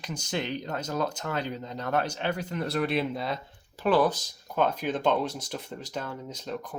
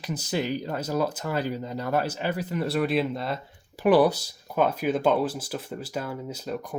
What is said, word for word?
you can see that is a lot tidier in there now. That is everything that was already in there, plus quite a few of the bottles and stuff that was down in this little corner.